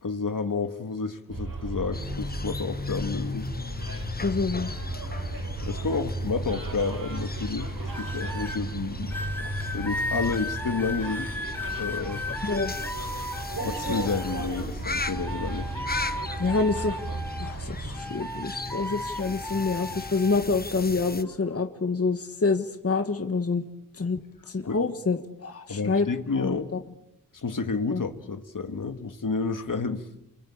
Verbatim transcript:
Also, da haben auch fünfundsechzig Prozent gesagt, dass Matheaufgaben lösen. Also, es kommt auf Matheaufgaben an, natürlich. Es gibt auch welche, die, wenn jetzt alle extrem lange sind, äh, trotzdem sein, wie das so lange. Ja, das ist doch, das ist doch schwierig. Das ist schon nicht so nervig, weil so Matheaufgaben, die arbeiten es halt ab und so. Es ist sehr systematisch, aber so sind auch sehr, boah, schreiben. Ich denke mir auch, es muss ja kein guter Aufsatz sein, ne? Du musst den ja nur schreiben.